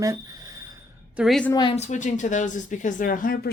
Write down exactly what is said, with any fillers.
The reason why I'm switching to those is because they're one hundred percent